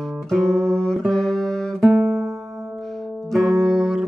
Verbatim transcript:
Dormez-vous, dormez-vous.